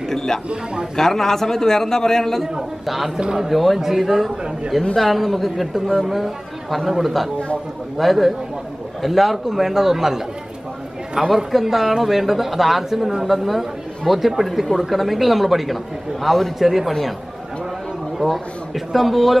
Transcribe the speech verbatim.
ഇല്ല. കാരണം ആ സമയത്ത് വേറെന്താ പറയാനുള്ളത്? ആർസനൽ ജോയിൻ ചെയ്ത് എന്താണ് നമുക്ക് കിട്ടുന്നതെന്ന് പറഞ്ഞു കൊടുത്താൽ, അതായത് എല്ലാവർക്കും വേണ്ടതൊന്നല്ല, അവർക്ക് എന്താണോ വേണ്ടത് അത് ആർസനലുണ്ടെന്ന് ബോധ്യപ്പെടുത്തി കൊടുക്കണമെങ്കിൽ നമ്മൾ പഠിക്കണം. ആ ഒരു ചെറിയ പണിയാണ്. അപ്പോൾ ഇഷ്ടംപോലെ